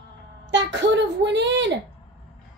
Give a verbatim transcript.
That could have went in.